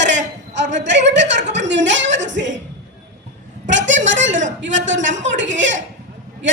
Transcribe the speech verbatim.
ಅವ್ರನ್ನ ದಯವಿಟ್ಟು ಕರ್ಕೊಂಡ್ಬಂದು ನೀವು ನ್ಯಾಯ ಒದಗಿಸಿ. ಪ್ರತಿ ಮನೆಯಲ್ಲೂ ಇವತ್ತು ನಮ್ಮ ಹುಡುಗಿ